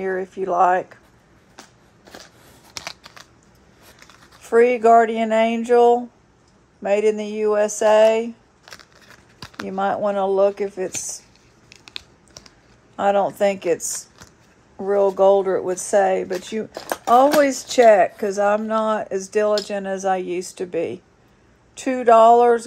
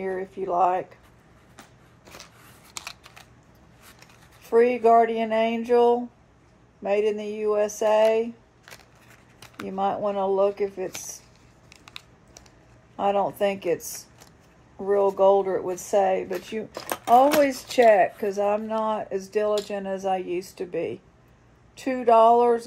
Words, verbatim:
here if you like. Free Guardian Angel, made in the U S A. You might want to look if it's, I don't think it's real gold or it would say, but you always check because I'm not as diligent as I used to be. two dollars.